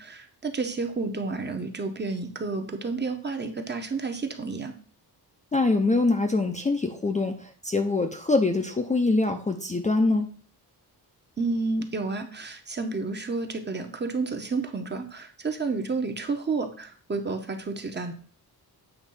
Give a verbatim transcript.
那这些互动啊，让宇宙变一个不断变化的一个大生态系统一样。那有没有哪种天体互动结果特别的出乎意料或极端呢？嗯，有啊，像比如说这个两颗中子星碰撞，就像宇宙里车祸，会爆发出巨大